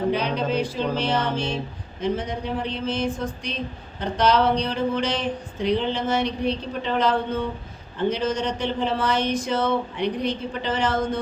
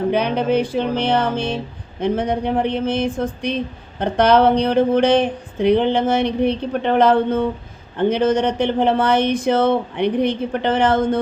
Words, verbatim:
തമ്പുരാന്റെ അപേക്ഷകളുമേ ആമേൻ. നന്മ നിറഞ്ഞ മറിയമേ സ്വസ്തി, കർത്താവ് അങ്ങയോടുകൂടെ സ്ത്രീകളിൽ അങ്ങ് അനുഗ്രഹിക്കപ്പെട്ടവളാകുന്നു. അങ്ങയുടെ ഉദരത്തിൽ ഫലമായി ഈശോ അനുഗ്രഹിക്കപ്പെട്ടവനാകുന്നു.